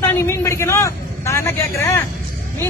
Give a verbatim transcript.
நீ மீன் பிடிக்கணும். நான் என்ன கேக்குறேன்,